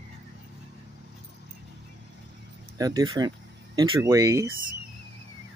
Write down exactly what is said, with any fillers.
uh, different entryways.